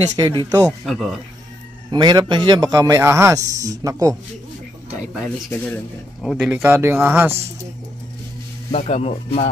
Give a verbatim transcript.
kayo dito. Opo. Mahirap kasi dyan, baka may ahas. Hmm. Nako. Kaya ipalis ka dyan. Oh, delikado yung ahas. Baka mo, ma